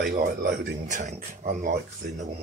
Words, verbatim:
Daylight loading tank, unlike the normal